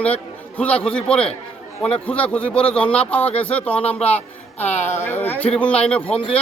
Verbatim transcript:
অনেক খোঁজাখুঁজির পরে অনেক খোঁজাখুঁজির পরে যখন না পাওয়া গেছে তখন আমরা ত্রিপুল নাইনে ফোন দিয়ে